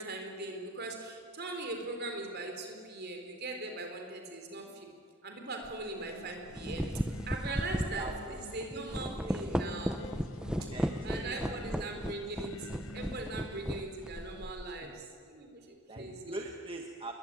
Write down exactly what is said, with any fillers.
time thing, because tell me your program is by two p.m. you get there by one thirty, it's not few, and people are coming in by five p.m. I've realized that it's a normal thing now, and everybody's not bringing it everybody's not bringing it to their normal lives. People should please.